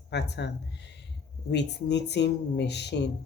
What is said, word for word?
pattern with knitting machine.